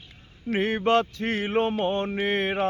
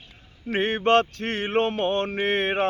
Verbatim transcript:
নিবাছিল মনের